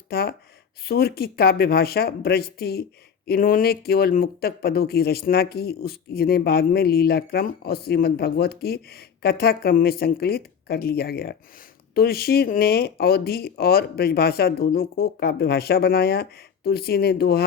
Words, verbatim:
था। सूर की काव्य भाषा ब्रज थी। इन्होंने केवल मुक्तक पदों की रचना की, उस जिन्हें बाद में लीला क्रम और श्रीमद् भागवत की कथा क्रम में संकलित कर लिया गया। तुलसी ने अवधी और ब्रजभाषा दोनों को काव्य भाषा बनाया। तुलसी ने दोहा